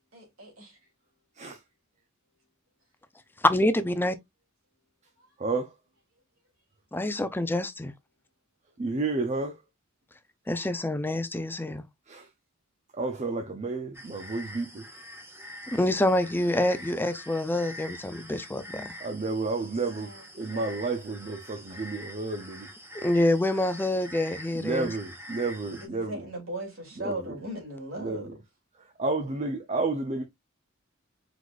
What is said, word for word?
You need to be nice. Huh? Why you so congested? You hear it, huh? That shit sound nasty as hell. I don't sound like a man. My voice deeper. You sound like you ask, you ask for a hug every time a bitch walk by. I never, I was never in my life was no fucking give me a hug, nigga. Yeah, where my hug at? Here never, it is. Never, never, never. Ain't the boy for sure. The woman in love. Never. I was the nigga. I was the nigga.